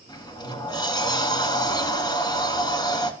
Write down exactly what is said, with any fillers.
(no speech)